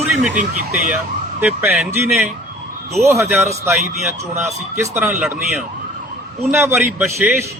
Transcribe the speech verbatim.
ਪੂਰੀ meeting ਕੀਤੀ ਆ ਤੇ ਭੈਣ ਜੀ ਨੇ ਦੋ ਹਜ਼ਾਰ ਸਤਾਈ ਦੀਆਂ ਚੋਣਾਂ ਅਸੀਂ ਕਿਸ ਤਰ੍ਹਾਂ ਲੜਨੀਆਂ ਉਹਨਾਂ ਬਾਰੇ ਵਿਸ਼ੇਸ਼